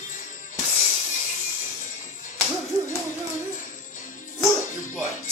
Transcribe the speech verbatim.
Your butt.